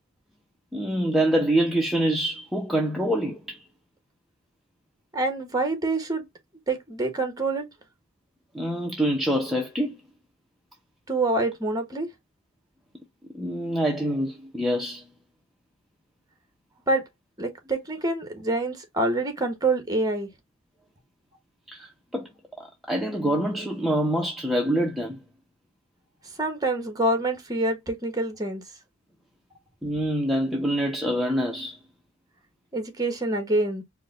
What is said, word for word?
Hmm, then the real question is who control it? And why they should they, they control it? Hmm, to ensure safety? To avoid monopoly. Hmm, I think yes. But like technical giants already control A I. But uh, I think the government should uh, must regulate them. Sometimes government fear technical giants. Hmm, then people needs awareness. Education again.